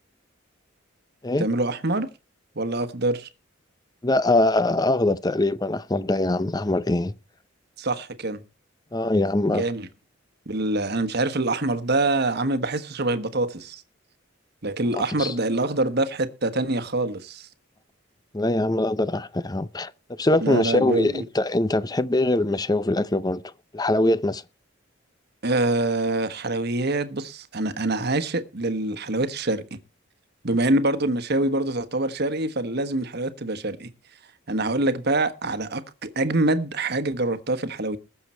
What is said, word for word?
ايه. تعمله احمر ولا اخضر؟ لا، آه، اخضر تقريبا. احمر ده يا عم، احمر ايه؟ صح كده. اه يا عم. جامد. بال... انا مش عارف الاحمر ده، عامل بحسه شبه البطاطس، لكن الاحمر بطاطس. ده الاخضر ده في حتة تانية خالص. لا يا عم، الاخضر احلى يا عم. طب سيبك من لا لا المشاوي، جامد. انت انت بتحب ايه غير المشاوي في الاكل برضه؟ الحلويات مثلا. أه حلويات، بص انا انا عاشق للحلويات الشرقي. بما ان برضو المشاوي برضو تعتبر شرقي، فلازم الحلويات تبقى شرقي. انا هقول لك بقى على أك... اجمد حاجة جربتها في الحلويات.